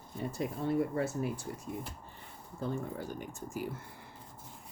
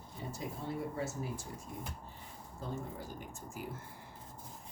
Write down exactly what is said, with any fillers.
And take only what resonates with you. Only what resonates with you.